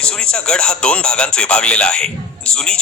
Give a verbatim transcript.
जेजुरीचा गड हा दोन भागांत विभागलेला आहे. जुनी